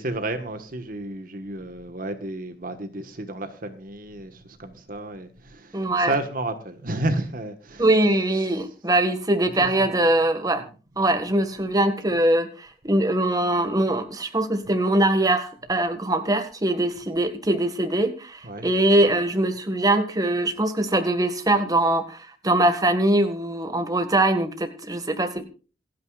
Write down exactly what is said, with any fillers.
C'est vrai, moi aussi j'ai eu, j'ai eu euh, ouais, des, bah, des décès dans la famille, des choses comme ça, et ça Ouais. je m'en rappelle. Oui, oui, oui. Bah oui, c'est des périodes. euh, ouais, ouais. Je me souviens que une, mon, mon- je pense que c'était mon arrière-grand-père qui est décédé, qui est décédé. Ouais, Et euh, je me souviens que je pense que ça devait se faire dans dans ma famille ou en Bretagne ou peut-être, je sais pas, c'est